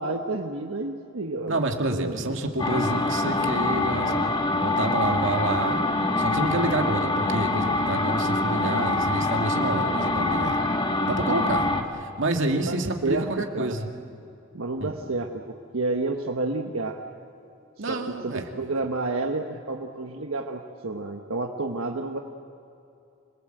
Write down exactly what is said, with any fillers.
Aí termina e desliga, Não, mas, por exemplo, se vamos supor, por exemplo, você queira, sei lá, botar para lavar lá, só que você não quer ligar agora, porque, por exemplo, tá agora você familiar, você estabeleceu uma hora, por exemplo, para ligar. Dá para colocar. Mas aí mas você não se dá aplica certo, qualquer cara. coisa. Mas não dá certo, porque aí ela só vai ligar. Só que você Não, tem que é. programar ela e apertar o botão de ligar para ela funcionar. Então a tomada não vai